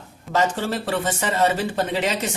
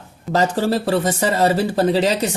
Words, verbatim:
बात करूं मैं प्रोफेसर अरविंद पनगड़िया के